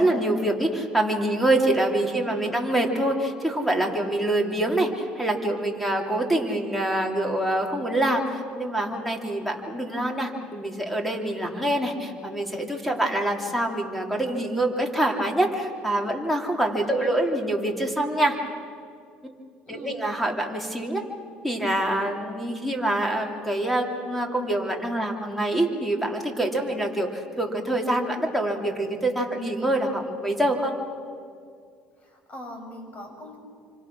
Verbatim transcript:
là nhiều việc ấy, và mình nghỉ ngơi chỉ là vì khi mà mình đang mệt thôi, chứ không phải là, kiểu, mình lười biếng này, hay là, kiểu, mình, à, cố tình mình, à, kiểu, ờ, không muốn làm. Nhưng mà hôm nay thì bạn cũng đừng lo nha, mình sẽ ở đây mình lắng nghe này, và mình sẽ giúp cho bạn là làm sao mình, à, có thể nghỉ ngơi một cách thoải mái nhất và vẫn, a, không cảm thấy tội lỗi vì nhiều việc chưa xong nha. Ừm, thế mình, à, hỏi bạn một xíu nhá, thì là khi khi mà, à, cái, a, a, công việc mà bạn đang làm hàng ngày ấy, thì bạn có thể kể cho mình là, kiểu, thường cái thời gian bạn bắt đầu làm việc thì cái thời gian bạn nghỉ ngơi là khoảng mấy giờ không? Ờ, mình có công